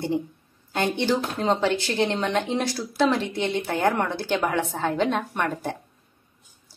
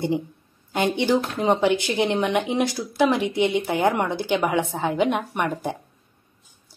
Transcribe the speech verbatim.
And ಇದು ನಿಮ್ಮ ಪರೀಕ್ಷೆಗೆ ನಿಮ್ಮನ್ನ ಇನ್ನಷ್ಟು ಉತ್ತಮ ರೀತಿಯಲ್ಲಿ ತಯಾರು ಮಾಡೋದಕ್ಕೆ ಬಹಳ ಸಹಾಯವನ್ನ ಮಾಡುತ್ತೆ.